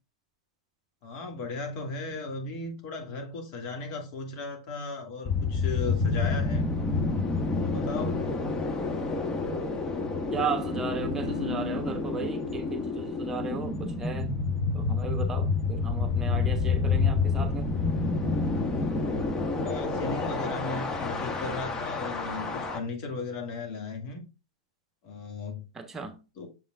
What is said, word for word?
हाँ बढ़िया तो है। अभी थोड़ा घर को सजाने का सोच रहा था और कुछ सजाया है। तुम बताओ। क्या सजा रहे हो, कैसे सजा रहे हो घर को भाई? किन किन चीज़ों से सजा रहे हो, कुछ है तो हमें भी बताओ, फिर हम अपने आइडिया शेयर करेंगे आपके साथ में। थोड़ा सीलिंग वगैरह नया कंप्लीट कर रहा था और कुछ फर्नीचर वगैरह नया लाए हैं। अ, अच्छा। तो